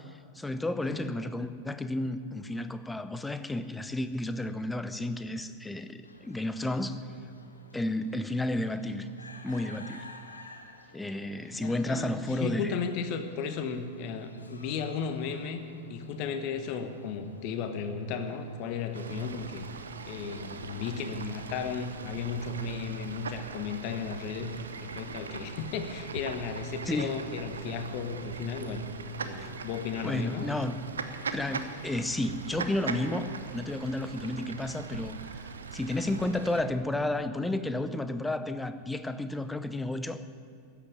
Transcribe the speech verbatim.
Sobre todo por el hecho de que me recomendás que tiene un, un final copado. Vos sabés que en la serie que yo te recomendaba recién, que es eh, Game of Thrones, el, el final es debatible, muy debatible. Eh, si vos entras a los foros sí, de... justamente eso, por eso uh, vi algunos memes y justamente eso como te iba a preguntar, ¿no? ¿Cuál era tu opinión? Porque eh, vi que lo mataron, había muchos memes, muchos comentarios en las redes respecto a que era una decepción, sí. Era un fiasco al final, bueno. ¿Vos opinás bueno, lo mismo? No, eh, sí, yo opino lo mismo, no te voy a contar lógicamente qué pasa, pero si tenés en cuenta toda la temporada, y ponele que la última temporada tenga diez capítulos, creo que tiene ocho,